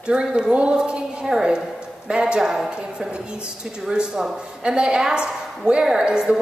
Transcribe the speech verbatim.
During the rule of King Herod, Magi came from the east to Jerusalem, and they asked, "Where is the